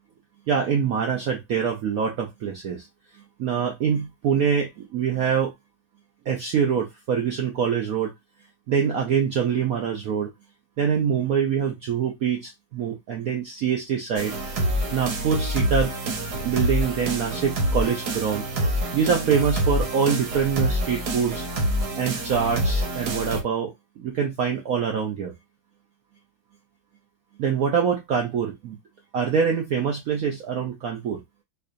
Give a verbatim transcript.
Yeah, in Maharashtra there are a lot of places. Now in Pune we have F C Road, Ferguson College Road, then again Jangli Maharaj Road. Then in Mumbai we have Juhu Beach, Mu- and then C S T side, Nagpur Sita Building, then Nashik College Ground. These are famous for all different uh, street foods and charts and what about you can find all around here. Then what about Kanpur? Are there any famous places around Kanpur?